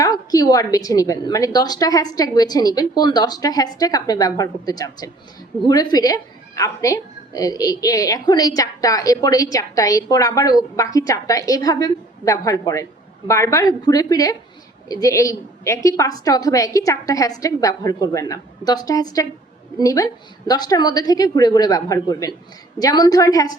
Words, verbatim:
Keyword বেছে নেবেন, মানে দশটা হ্যাশট্যাগ বেছে নেবেন কোন দশটা হ্যাশট্যাগ আপনি ব্যবহার করতে চাচ্ছেন। ঘুরে ফিরে আপনি এখন এই চারটা, এরপর এই চারটা, এরপর আবার বাকি চারটা, এভাবে ব্যবহার করেন। বারবার ঘুরে ফিরে যে এই একই পাঁচটা অথবা একই চারটা হ্যাশট্যাগ ব্যবহার করবেন না। দশটা হ্যাশট্যাগ নেবেন, দশটার মধ্যে থেকে ঘুরে ঘুরে ব্যবহার করবেন। যেমন ধরেন হ্যাশট্যাগ